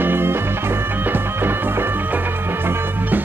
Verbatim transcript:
(no speech)